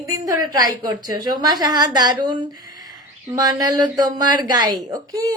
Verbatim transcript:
দিন ধরে ট্রাই করছো। সোমা সাহা দারুণ মানালো তোমার গায়ে। ওকে